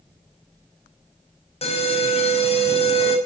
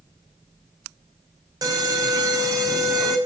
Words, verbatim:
(no speech)